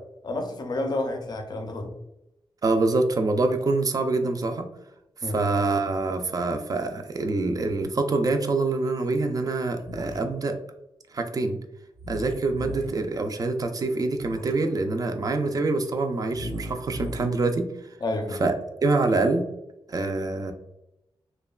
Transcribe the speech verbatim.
انا اختي في المجال ده وقالت لي على الكلام ده كله. اه بالظبط، فالموضوع بيكون صعب جدا بصراحة. ف مم. ف ف ال- الخطوة الجاية إن شاء الله اللي أنا ناويها إن أنا آه، أبدأ حاجتين. أذاكر مادة ال- أو الشهادة بتاعت سي في إيدي كماتيريال، لأن أنا معايا الماتيريال بس طبعا معيش، مش عارف أخش الامتحان دلوقتي. ايوه فاهم. فإيه على الأقل آه،